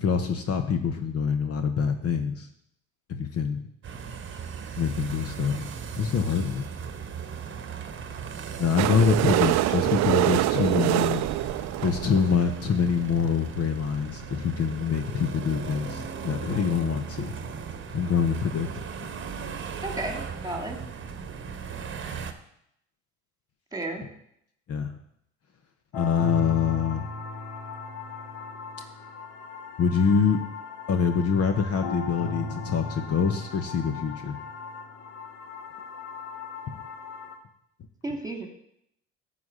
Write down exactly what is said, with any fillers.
could also stop people from doing a lot of bad things if you can make them do stuff. It's the hard one. Now I know that people, that's because there's too, there's too much, too many moral gray lines if you can make people do things that they don't want to. I'm going to predict. Okay, valid. Fair. Yeah. Uh, would you, okay, would you rather have the ability to talk to ghosts or see the future? See the future.